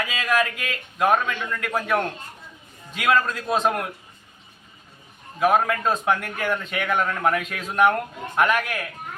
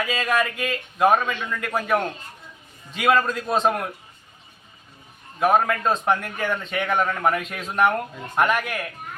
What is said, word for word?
రాజయ్య గారికి గవర్నమెంట్ నుండి కొంచెం జీవన వృద్ధి కోసము గవర్నమెంట్ స్పందించేదని చేయగలరని మనవి చేస్తున్నాము. అలాగే